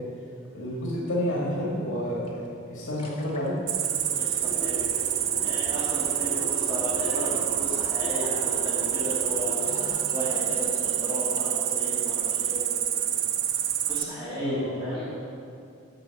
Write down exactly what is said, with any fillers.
الجزء التاني يعني حلو ويستاهل نتفرج عليه. يعني اصلا في قصه تعتبر قصه حقيقيه عن الولد هو واحد اسمه الدراما او سعيد ما اعرفش قصه حقيقيه فاهم